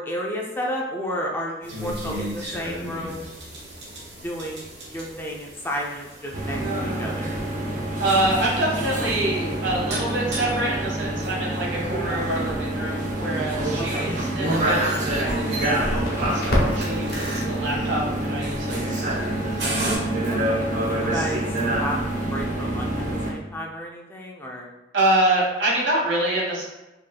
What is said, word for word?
area setup, or are you more so in the same room doing your thing in silence, just next to each other? Uh, I'm definitely a little bit separate in the sense I'm in like a corner of our living room, whereas she's in the bedroom. Yeah. She uses the laptop and I use like a break from lunch at the same time or anything, or? Uh, I mean, not really in the